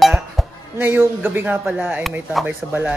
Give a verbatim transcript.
Ngayong gabi nga pala ay may tambay sa balay.